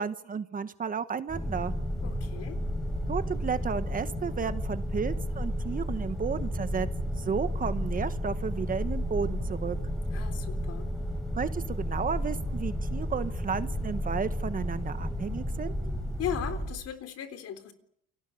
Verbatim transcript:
Pflanzen und manchmal auch einander. Okay. Tote Blätter und Äste werden von Pilzen und Tieren im Boden zersetzt. So kommen Nährstoffe wieder in den Boden zurück. Ah, super. Möchtest du genauer wissen, wie Tiere und Pflanzen im Wald voneinander abhängig sind? Ja, das würde mich wirklich interessieren.